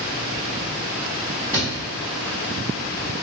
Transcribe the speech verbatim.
(no speech)